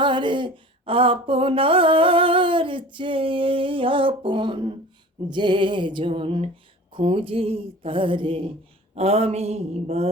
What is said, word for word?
আর আপনার চেয়ে আপন যে জন খুঁজি তারে আমি।